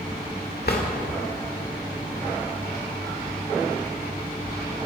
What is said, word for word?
(no speech)